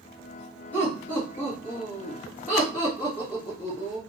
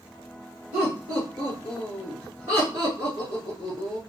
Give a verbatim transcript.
(no speech)